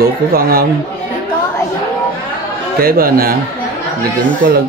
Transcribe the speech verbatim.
Ruột của con không? Có. Kế bên à? Thì cũng có lần